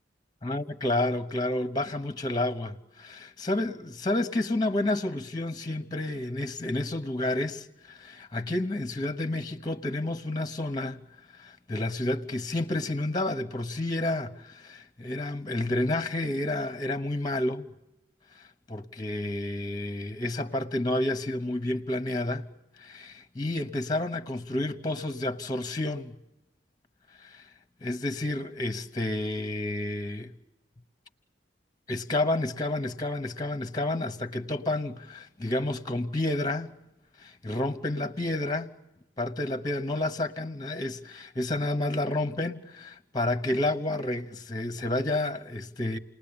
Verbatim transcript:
Ah, claro, claro, baja mucho el agua. ¿Sabes, sabes qué es una buena solución siempre en, es- en esos lugares? Aquí en, en Ciudad de México tenemos una zona de la ciudad que siempre se inundaba, de por sí era, era el drenaje era, era muy malo, porque esa parte no había sido muy bien planeada y empezaron a construir pozos de absorción. Es decir, este, excavan, excavan, excavan, excavan, excavan hasta que topan, digamos, con piedra, rompen la piedra, parte de la piedra no la sacan, es, esa nada más la rompen para que el agua re- se, se vaya, este,